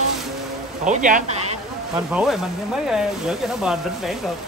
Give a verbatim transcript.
Phủ cho anh. Mình phủ thì mình mới giữ cho nó bền vĩnh viễn được.